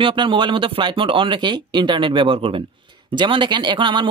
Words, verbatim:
আপনি আপনার মোবাইলের মধ্যে ফ্লাইট মোড অন রেখে ইন্টারনেট ব্যবহার করবেন। যেমন দেখেন এখন আমার